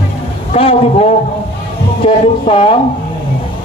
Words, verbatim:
เก้าสิบหก เจ็ดสิบสอง